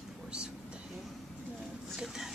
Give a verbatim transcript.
Of course. What the hell? No, look at that.